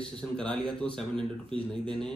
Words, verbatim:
Registration करा लिया तो सेवन हंड्रेड रुपीज नहीं देने हैं।